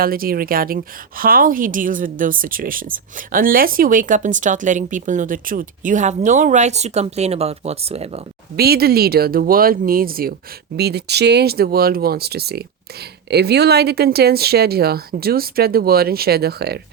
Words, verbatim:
regarding how he deals with those situations. Unless you wake up and start letting people know the truth, you have no rights to complain about whatsoever. Be the leader the world needs you. Be the change the world wants to see. If you like the contents shared here, do spread the word and share the khair.